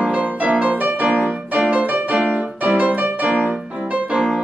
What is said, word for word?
(no speech)